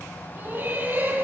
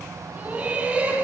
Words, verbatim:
(no speech)